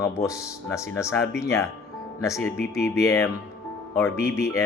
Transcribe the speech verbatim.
mga boss na sinasabi niya na si B P B M or B B M